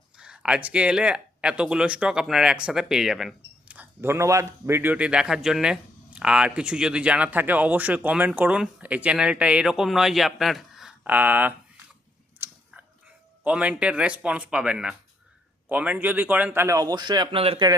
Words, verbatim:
আজকে এলে এতগুলো স্টক আপনারা একসাথে পেয়ে যাবেন। ধন্যবাদ ভিডিওটি দেখার জন্যে। আর কিছু যদি জানার থাকে অবশ্যই কমেন্ট করুন। এই চ্যানেলটা এরকম নয় যে আপনার কমেন্টের রেসপন্স পাবেন না। কমেন্ট যদি করেন তাহলে অবশ্যই আপনাদেরকে